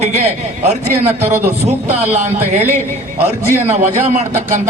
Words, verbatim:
ಅರ್ಜಿಯನ್ನ ತರೋದು ಸೂಕ್ತ ಅಲ್ಲ ಅಂತ ಹೇಳಿ ಅರ್ಜಿಯನ್ನ ವಜಾ ಮಾಡತಕ್ಕಂತ